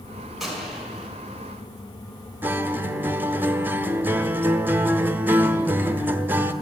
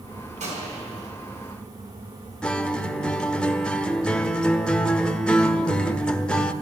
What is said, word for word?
(no speech)